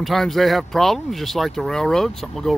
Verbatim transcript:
Sometimes they have problems, just like the railroad. Something will go